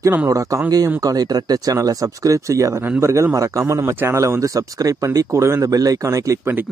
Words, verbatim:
நம்மளோட காங்கேயம் காலை டிராக்டர் சேனலை சப்ஸ்கிரைப் செய்யாத நண்பர்கள் மறக்காம நம்ம சேனலை வந்து சப்ஸ்கிரைப் பண்ணி கூடவே இந்த பெல் ஐக்கானை கிளிக் பண்ணிக்கணும்.